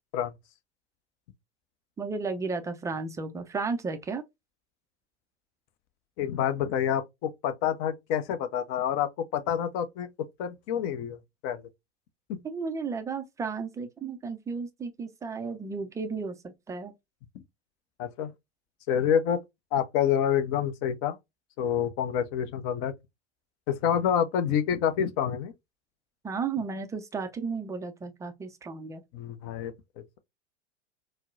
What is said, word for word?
France. मुझे लग ही रहा था फ्रांस होगा। फ्रांस है क्या? एक बात बताइए, आपको पता था, कैसे पता था? और आपको पता था तो आपने उत्तर क्यों नहीं दिया पहले? लेकिन मुझे लगा फ्रांस, लेकिन मैं कंफ्यूज थी कि शायद यूके भी हो सकता है। अच्छा, चलिए फिर आपका जवाब एकदम सही था, सो कॉन्ग्रेचुलेशन ऑन दैट। इसका मतलब आपका जीके काफी स्ट्रांग है, नहीं? हाँ हाँ, मैंने तो स्टार्टिंग में ही बोला था काफी स्ट्रांग है। हम्म, हाँ, ये तो सही था।